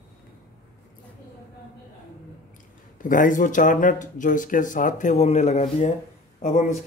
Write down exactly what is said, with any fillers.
तो गाइस वो चार नट जो इसके साथ थे वो हमने लगा दिए हैं। अब हम इसके